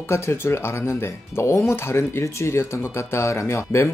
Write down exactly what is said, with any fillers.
똑같을 줄 알았는데 너무 다른 일주일이었던 것 같다라며 멤버